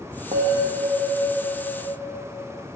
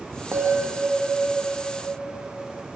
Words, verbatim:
(no speech)